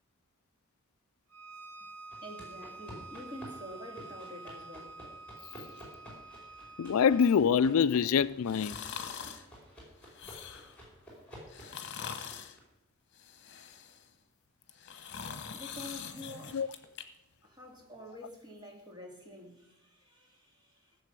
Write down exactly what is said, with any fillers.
Exactly. You can survive without it as well. Why do you always reject mine? Because your hugs always feel like wrestling.